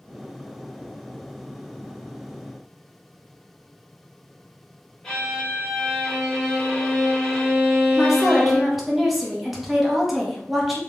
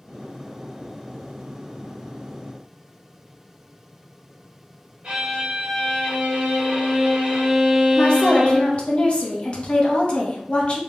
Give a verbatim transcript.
Marcella came up to the nursery and played all day, watching